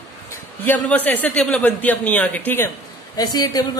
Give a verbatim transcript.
ये अपने पास ऐसे टेबल बनती है अपनी यहाँ के, ठीक है। ऐसे ये टेबल